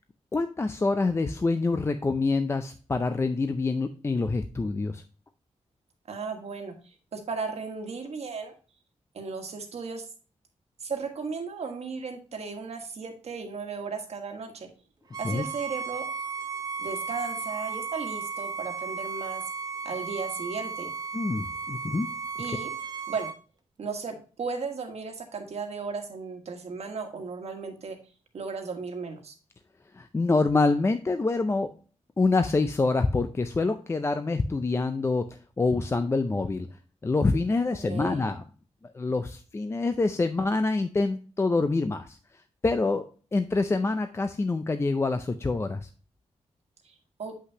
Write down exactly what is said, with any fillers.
¿Cuántas horas de sueño recomiendas para rendir bien en los estudios? Ah, bueno, pues para rendir bien en los estudios se recomienda dormir entre unas siete y nueve horas cada noche. Ok, Así el cerebro descansa y está listo para aprender más al día siguiente. mm, ujú, ok. Y bueno, no sé, puedes dormir esa cantidad de horas entre semana o normalmente logras dormir menos. Normalmente duermo unas seis horas porque suelo quedarme estudiando o usando el móvil. Los fines de Ok, semana, los fines de semana intento dormir más, pero entre semana casi nunca llego a las ocho horas.